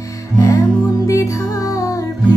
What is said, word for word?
এমন দ্বিধার